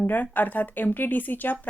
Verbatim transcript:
मंडळ अर्थात M T D सीच्या